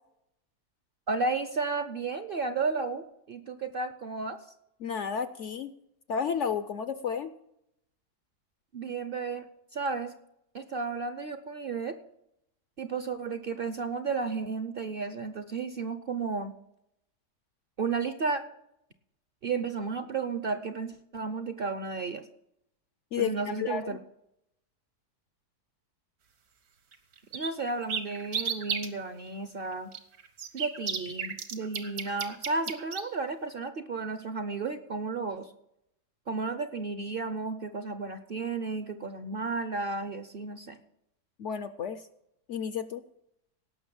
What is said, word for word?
Hola Isa, bien, llegando de la U. ¿Y tú qué tal? ¿Cómo vas? Nada, aquí. ¿Estabas en la U? ¿Cómo te fue? Bien, bebé. ¿Sabes? Estaba hablando yo con Ivette, tipo sobre qué pensamos de la gente y eso. Entonces hicimos como una lista y empezamos a preguntar qué pensábamos de cada una de ellas. ¿Y de Entonces qué no sé si te hablaron? gusta. No sé, hablamos de Erwin, de Vanessa, de ti, de Lina. O sea, siempre hablamos de varias personas, tipo de nuestros amigos y cómo los ¿cómo nos definiríamos? ¿Qué cosas buenas tienen? ¿Qué cosas malas? Y así, no sé. Bueno, pues, inicia tú.